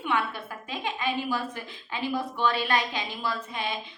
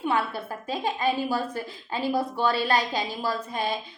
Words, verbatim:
इस्तेमाल कर सकते हैं कि एनिमल्स एनिमल्स गौरेला एक एनिमल्स है,